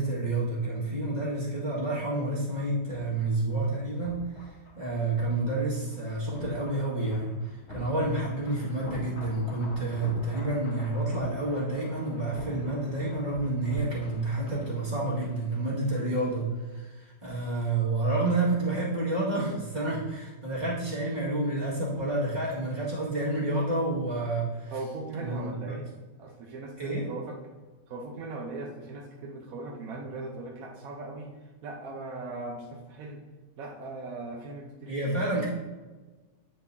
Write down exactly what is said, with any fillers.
الرياضة كان في مدرس كده الله يرحمه، هو لسه ميت آه، من اسبوع تقريبا. آه، كان مدرس آه، شاطر قوي قوي يعني. كان هو اللي محببني في المادة جدا، وكنت آه، تقريبا يعني بطلع الأول دايما وبقفل المادة دايما، رغم إن هي كانت امتحاناتها بتبقى صعبة جدا، مادة الرياضة. آه، ورغم إن أنا كنت بحب الرياضة بس أنا ما دخلتش علم علوم للأسف، ولا دخلت ما دخلتش قصدي علم رياضة و... خوفوك منها و... ولا ايه؟ اصل في ناس كتير إيه؟ بتخوفك. خوفوك منها ولا ايه؟ اصل في ناس كتير بتخوفك من علم الرياضه، تقول لك لا صعب قوي، لا آه، مش هتعرف تحل، لا آه، في ناس كتير هي فيها. فعلا